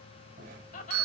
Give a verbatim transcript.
(no speech)